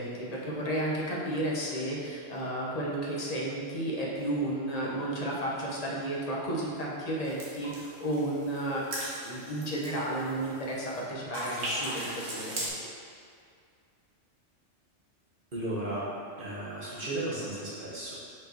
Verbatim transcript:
Perché vorrei anche capire se, uhm, quello che senti è più un: "Non ce la faccio a star dietro a così tanti eventi" o un: "Mhmm, in generale non mi interessa partecipare a nessuno di questi eventi"? Allora, ehm, succede abbastanza spesso.